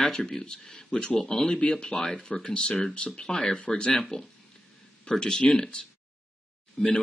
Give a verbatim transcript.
attributes, which will only be applied for a considered supplier. For example, purchase units, minimum